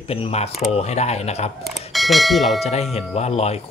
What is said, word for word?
เป็นมาโครให้ได้นะครับเพื่อที่เราจะได้เห็นว่ารอย